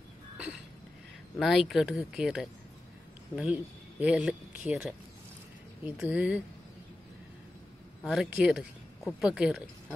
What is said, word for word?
நாய்க்கடுகு கீரை, நெல் வேலை கீரை, இது அரைக்கீரை, குப்பைக்கீரை.